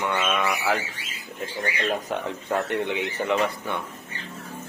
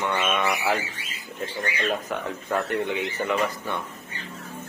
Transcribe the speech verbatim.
mga alps. Ito na pala sa alps natin, ilagay sa labas na.